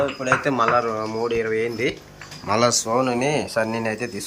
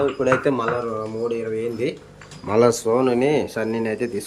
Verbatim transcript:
ఇప్పుడైతే మళ్ళా మూడు ఇరవై అయింది. మళ్ళీ సోనుని సన్నీని అయితే తీసుకు